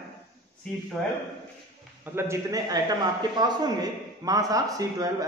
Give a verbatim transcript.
C twelve, मतलब जितने atom आपके पास होंगे मास ऑफ सी ट्वेल्व